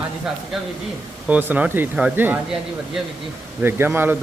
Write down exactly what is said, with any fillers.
ਹਾਂਜੀ ਸਤਿ ਸ਼੍ਰੀ ਅਕਾਲ ਵੀਰ ਜੀ। ਹੋਰ ਸੁਣਾਓ ਠੀਕ ਠਾਕ ਜੀ? ਹਾਂਜੀ ਹਾਂਜੀ ਵਧੀਆ ਵੀਰ ਜੀ। ਵੇਖ ਗਿਆ ਮਾਲ